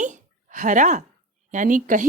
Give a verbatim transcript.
हरा यानी कहीं